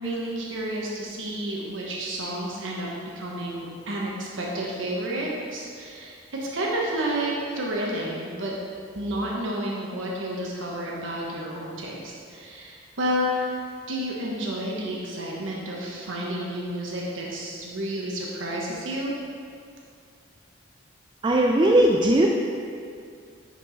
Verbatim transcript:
Really curious to see which songs end up becoming unexpected favorites. It's kind of like thrilling, but not knowing what you'll discover about your own taste. Well, do you enjoy the excitement of finding new music that's really surprises you? I really do.